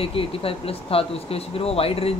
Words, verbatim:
कि eighty five plus था, तो इसके वजह से फिर वो वाइड रेंज